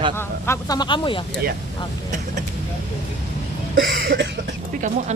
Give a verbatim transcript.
Uh, sama kamu ya? Iya. Okay. Tapi kamu